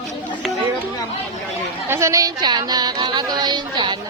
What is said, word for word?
Nasaan na yung tiyan? Nakakatuwa yung tiyan.